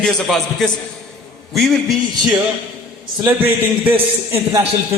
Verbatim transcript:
years of us, because we will be here celebrating this International Film